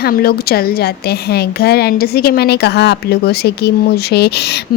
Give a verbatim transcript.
हम लोग चल जाते हैं घर। एंड जैसे कि मैंने कहा आप लोगों से कि मुझे